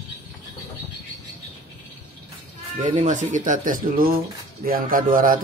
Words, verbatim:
Jadi ini masih kita tes dulu di angka dua ratus.